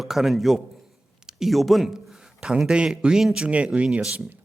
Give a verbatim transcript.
하는 욥. 이 욥은 당대의 의인 중에 의인이었습니다.